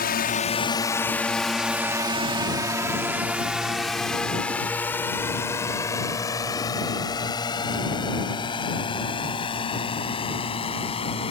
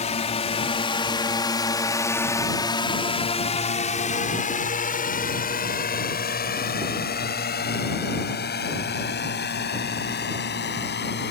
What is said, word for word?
(no speech)